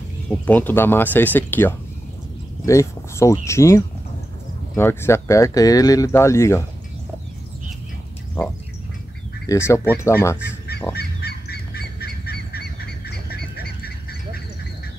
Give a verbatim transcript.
O ponto da massa é esse aqui, ó. Bem soltinho. Na hora que você aperta ele, ele dá a liga, ó. Ó. Esse é o ponto da massa, ó.